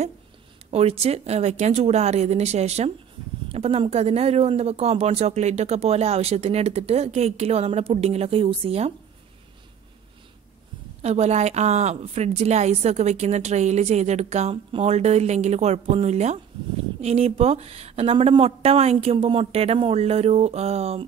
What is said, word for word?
ഒഴിച്ച് വെക്കാൻ ചൂടാറിയതിന് ശേഷം. അപ്പം നമുക്കതിനെ ഒരു എന്താ കോമ്പൗണ്ട് ചോക്ലേറ്റ് ഒക്കെ പോലെ ആവശ്യത്തിന് എടുത്തിട്ട് കേക്കിലോ നമ്മുടെ പുഡിങ്ങിലൊക്കെ യൂസ് ചെയ്യാം. അതുപോലെ ആ ഫ്രിഡ്ജിൽ ഐസൊക്കെ വെക്കുന്ന ട്രേയിൽ ചെയ്തെടുക്കാം. മോൾഡ് ഇല്ലെങ്കിൽ കുഴപ്പമൊന്നുമില്ല. ഇനിയിപ്പോൾ നമ്മുടെ മുട്ട വാങ്ങിക്കുമ്പോൾ മുട്ടയുടെ മുകളിലൊരു